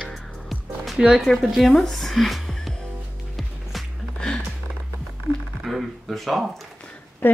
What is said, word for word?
Do you like your pajamas? um, they're soft.